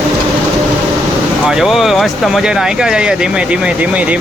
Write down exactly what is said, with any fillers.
હા જો મસ્ત મજાના આંક્યા જાય ધીમે ધીમે ધીમે ધીમે